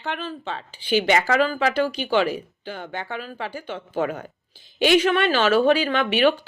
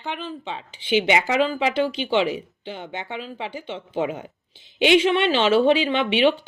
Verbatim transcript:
ব্যাকরণ পাঠ, সেই ব্যাকরণ পাঠেও কি করে, ব্যাকরণ পাঠে তৎপর হয়। এই সময় নরহরির মা বিরক্ত